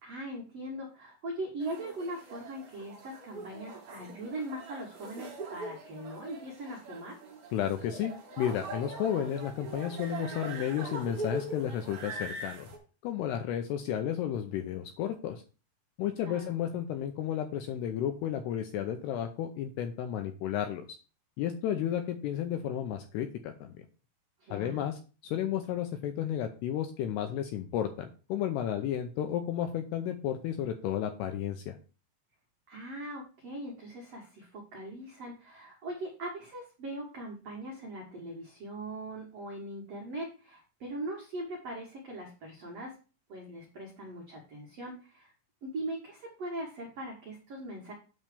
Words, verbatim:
Ah, entiendo. Oye, ¿y hay alguna forma en que estas campañas ayuden más a los jóvenes para que no empiecen a fumar? Claro que sí. Mira, en los jóvenes las campañas suelen usar medios y mensajes que les resultan cercanos, como las redes sociales o los videos cortos. Muchas veces Claro. muestran también cómo la presión de grupo y la publicidad del trabajo intentan manipularlos. Y esto ayuda a que piensen de forma más crítica también. Ya. Además, suelen mostrar los efectos negativos que más les importan, como el mal aliento o cómo afecta al deporte y sobre todo la apariencia. Ah, ok, entonces así focalizan. Oye, a veces veo campañas en la televisión o en internet, pero no siempre parece que las personas pues les prestan mucha atención. Dime, ¿qué se puede hacer para que estos mensajes